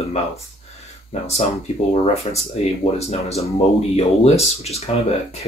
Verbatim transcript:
the mouth. Now, some people will reference a what is known as a modiolus, which is kind of a